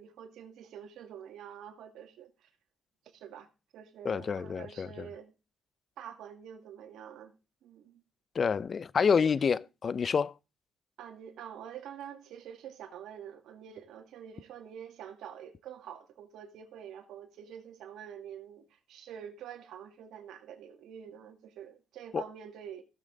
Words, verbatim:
以后经济形势怎么样啊，或者是是吧？就是对对对对对，大环境怎么样啊？嗯，对，还有一点哦，你说啊，您啊，我刚刚其实是想问您，我听您说您也想找一个更好的工作机会，然后其实是想问问您是专长是在哪个领域呢？就是这方面对